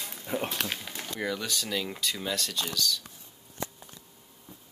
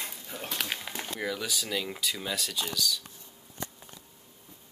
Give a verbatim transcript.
We are listening to messages.